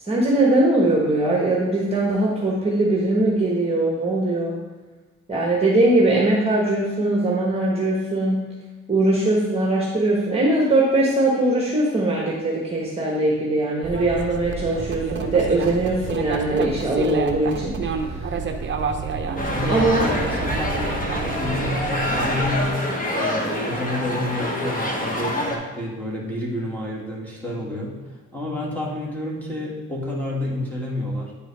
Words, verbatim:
Sence neden oluyor bu ya? Ya bizden daha torpilli biri mi geliyor? Ne oluyor? Yani dediğin gibi emek harcıyorsun, zaman harcıyorsun, uğraşıyorsun, araştırıyorsun. En az dört beş saat uğraşıyorsun verdikleri case'lerle ilgili yani. Hani bir anlamaya çalışıyorsun, bir de özeniyorsun yani hani işe alın olduğu için. Ne on reseptialaisia ja ama bir böyle bir günümü ayır demişler oluyor. Ama ben tahmin ediyorum ki o kadar da incelemiyorlar.